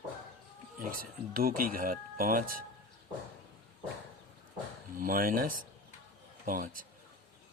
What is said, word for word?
x दो की घात पाँच माइनस पाँच